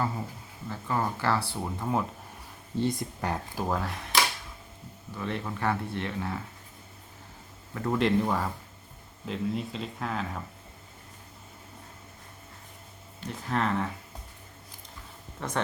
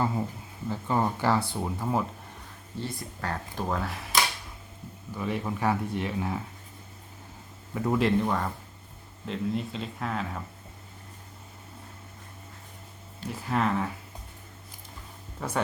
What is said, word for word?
หกแล้วก็เก้าสิบทั้งหมดยี่สิบแปดตัวนะตัวเลขค่อนข้างที่จะเยอะนะฮะมาดูเด่นดีกว่าครับเด่นนี้คือเลขห้านะครับเลขห้านะก็ใส่